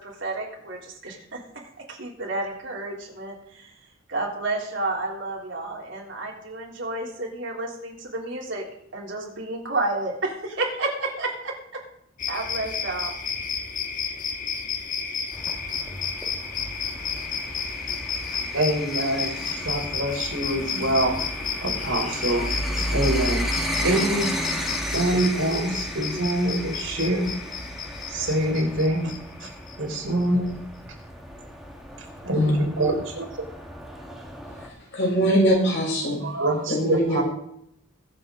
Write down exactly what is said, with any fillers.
prophetic. We're just going to keep it at encouragement. God bless y'all. I love y'all. And I do enjoy sitting here listening to the music and just being quiet. God bless y'all. Amen. God bless you as well, Apostle. Amen. Anyone else desire to share? Say anything this morning? Thank you, Good morning, Apostle. Good morning,